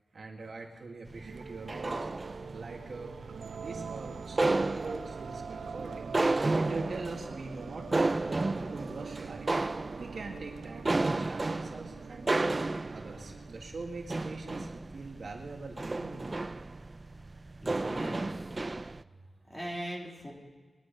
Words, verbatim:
and uh, I truly appreciate your words. Like uh, this also feels comforting. It tell us we do not don't rush life. We can take time to understand ourselves and others. The show makes patience feel valuable. And for